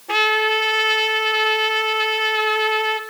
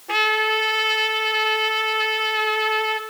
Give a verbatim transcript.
(no speech)